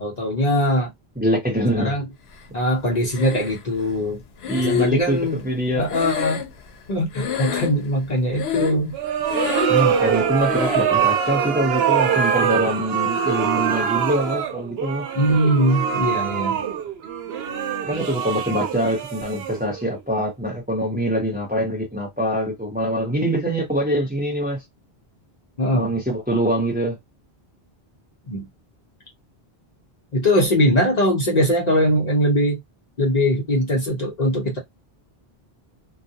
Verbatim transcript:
tahu-taunya jelek itu. Sekarang ah, kondisinya kayak gitu. Iya, Berarti kan itu seperti dia. ah, ah, makanya makanya itu. Ya, makanya itu mah terus baca baca sih kalau gitu langsung perdalam ilmunya juga kan kalau gitu. Hmm, iya iya. Kan itu suka baca-baca tentang investasi apa, tentang ekonomi lagi ngapain lagi kenapa gitu. Malam-malam gini biasanya aku baca jam segini nih mas. Ah, Mau ngisi waktu luang gitu. itu seminar atau bisa biasanya kalau yang yang lebih lebih intens untuk untuk kita